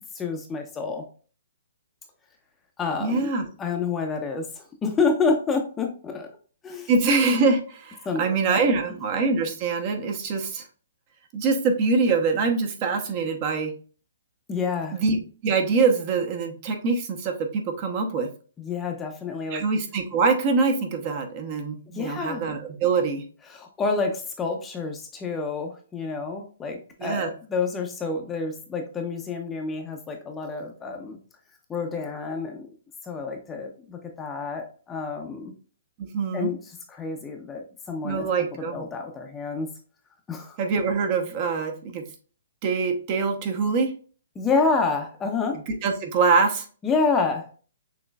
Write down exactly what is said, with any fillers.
soothes my soul. Um, Yeah. I don't know why that is. It's I Some mean, I know, I understand it. It's just just the beauty of it. I'm just fascinated by Yeah. the the ideas, the and the techniques and stuff that people come up with. Yeah, definitely, I like always think, "Why couldn't I think of that?" And then, you know, have Yeah. that ability. Or, like, sculptures too, you know? Like, uh, Yeah. those are so there's like, the museum near me has, like, a lot of, um, Rodin, and so I like to look at that, um, and Mhm. it's just crazy that someone No, is like, able to build um that with their hands. Have you ever heard of, uh, I think it's Da Dale Chihuly? Yeah, uh-huh. G does the glass. Yeah.